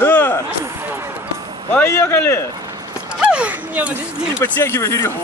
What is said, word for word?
Поехали! Не, подожди. Не подтягивай веревку.